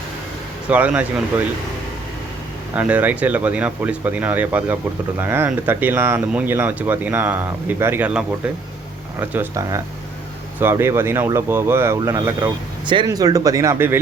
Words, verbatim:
So Azhagu Nachiyamman கோயில். And right சைடில் பார்த்தீங்கன்னா போலீஸ் பார்த்தீங்கன்னா நிறைய பாதுகாப்பு கொடுத்துட்ருந்தாங்க. அண்டு தட்டியெல்லாம் அந்த மூங்கியெல்லாம் வச்சு பார்த்தீங்கன்னா அப்படி பேரிகார்டெலாம் போட்டு அடைச்சி வச்சிட்டாங்க. ஸோ அப்படியே பார்த்தீங்கன்னா உள்ளே போக உள்ளே நல்ல க்ரௌட். சரின்னு சொல்லிட்டு பார்த்தீங்கன்னா அப்படியே வெளியே